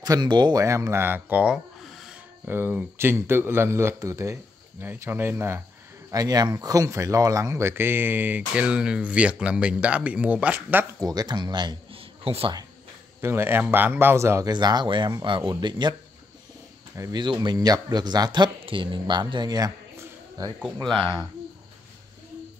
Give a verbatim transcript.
phân bố của em là có uh, trình tự lần lượt tử tế. Đấy, cho nên là anh em không phải lo lắng về cái cái việc là mình đã bị mua bắt đắt của cái thằng này. Không phải. Tức là em bán bao giờ cái giá của em à, ổn định nhất. Đấy, ví dụ mình nhập được giá thấp thì mình bán cho anh em. Đấy cũng là